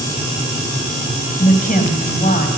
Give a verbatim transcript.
McKim, Y.